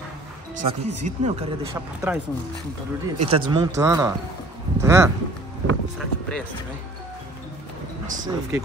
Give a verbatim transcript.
Só que... esquisito, né? Eu queria deixar pra trás um computador desse. Ele tá desmontando, ó. Tá vendo? Será que presta, velho? Não sei. Eu fiquei